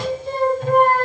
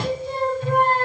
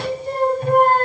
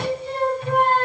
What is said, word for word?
(no speech)